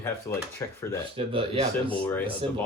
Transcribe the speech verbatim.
You have to like check for that the, yeah, symbol, right? The symbol.